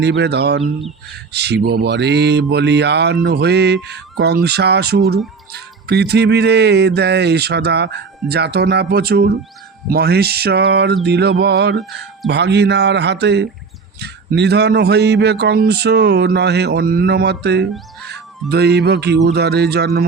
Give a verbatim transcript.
নিবেদন। শিববরে বলিয়ান হয়ে কংসাসুর, পৃথিবীরে দেয় সদা যাতনা প্রচুর। মহেশ্বর দিলবর ভাগিনার হাতে, নিধন হইবে কংস নহে অন্য মতে। দৈব কি উদরে জন্ম